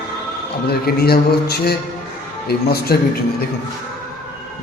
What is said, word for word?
আপনাদেরকে নিয়ে যাবো হচ্ছে এই মাস্টার বেডরুমে। দেখুন